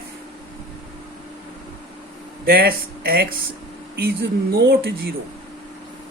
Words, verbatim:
dash x is not zero.